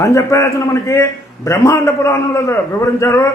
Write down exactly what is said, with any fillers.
అని చెప్పేసి మనకి బ్రహ్మాండ పురాణంలో వివరించారు.